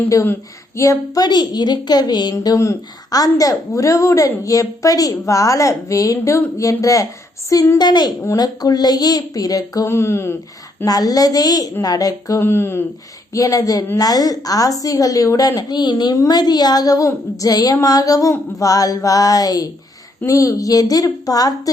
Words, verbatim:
வேண்டும், எப்படி இருக்க வேண்டும், அந்த உறவுடன் எப்படி வாழ வேண்டும் என்ற சிந்தனை உனக்குள்ளேயே பிறக்கும். நல்லதே நடக்கும். எனது நல் ஆசிகளுடன் நீ நிம்மதியாகவும் ஜெயமாகவும் வாழ்வாய். நீ எதிர்பார்த்து